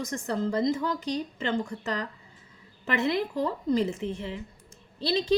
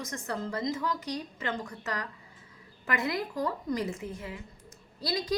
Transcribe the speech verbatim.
उस संबंधों की प्रमुखता पढ़ने को मिलती है। इनकी